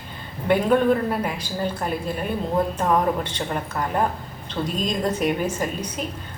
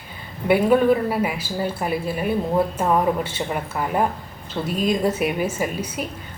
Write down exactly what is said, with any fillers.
ಬೆಂಗಳೂರಿನ ನ್ಯಾಷನಲ್ ಕಾಲೇಜಿನಲ್ಲಿ ಮೂವತ್ತಾರು ವರ್ಷಗಳ ಕಾಲ ಸುದೀರ್ಘ ಸೇವೆ ಸಲ್ಲಿಸಿ